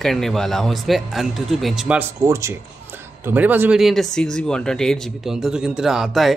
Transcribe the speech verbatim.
करने वाला हूँ इसमें अंतुतु बेंचमार्क स्कोर चेक। तो मेरे पास जो वेरिएंट है six G B one twenty eight G B, तो अंततु कितना आता है